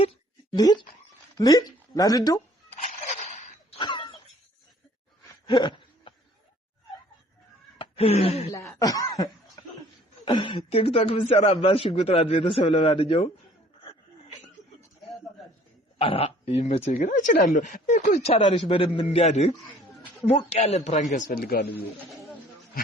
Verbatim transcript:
ልሂድ ልሂድ ላድዶ ቲክቶክ ብሰራ ባሽ ጉጥራት ቤተሰብ ለማድጀው አራ ይመቸኝ ግን እችላለሁ እኮ ቻናልሽ በደንብ እንዲያድግ ሞቅ ያለ ፕራንክ ያስፈልጋል።